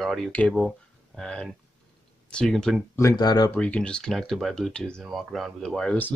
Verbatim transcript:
audio cable, and so you can link that up, or you can just connect it by Bluetooth and walk around with it wirelessly.